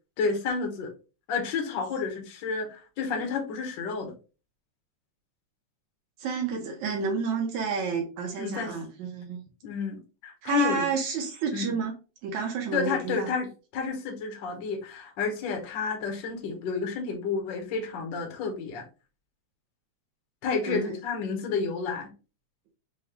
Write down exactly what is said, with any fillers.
对，三个字，呃，吃草或者是吃，就反正它不是食肉的。三个字，呃，能不能再我想嗯，在想啊，嗯，嗯，它有一它是四肢嗯，吗？你刚刚说什么对，它对，没有听到？它是它是四肢朝地，而且它的身体有一个身体部位非常的特别，它也这也是嗯，它名字的由来。